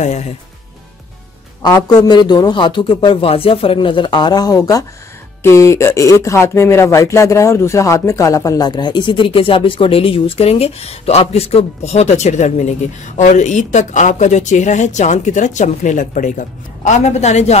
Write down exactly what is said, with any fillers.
आया है। आपको मेरे दोनों हाथों के ऊपर वाजिया फर्क नजर आ रहा होगा कि एक हाथ में मेरा व्हाइट लग रहा है और दूसरा हाथ में कालापन लग रहा है। इसी तरीके से आप इसको डेली यूज करेंगे तो आपको इसको बहुत अच्छे रिजल्ट मिलेंगे और ईद तक आपका जो चेहरा है चांद की तरह चमकने लग पड़ेगा। अब मैं बताने जा